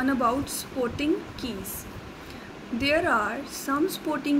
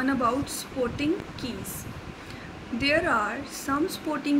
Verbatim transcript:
About sporting keys. There are some sporting